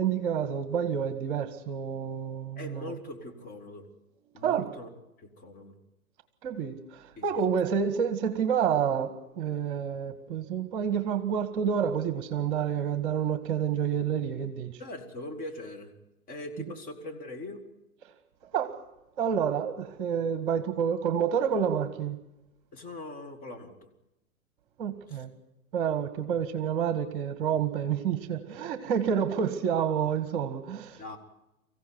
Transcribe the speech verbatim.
di casa, o sbaglio, è diverso. È No. molto più comodo, Ah, molto più comodo. capito. Sì, Ma sì, sì. comunque, se, se- se ti va, eh, possiamo- anche fra un quarto d'ora, così possiamo andare a dare un'occhiata in gioielleria, che dici? Certo, con piacere. E ti posso prendere io? Ah, allora, eh, vai tu col, col motore o con la macchina? Sono con la moto. Ok. Eh, perché poi c'è mia madre che rompe e mi dice che non possiamo, insomma. Dai.